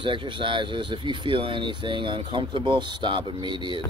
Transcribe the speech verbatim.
Exercises, if you feel anything uncomfortable, stop immediately.